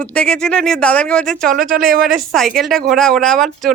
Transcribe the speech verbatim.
ঘুরতে গেছিল নিয়ে দাদাকে বলছে চলো চলো এবারে সাইকেলটা ঘোরা, ওরা আবার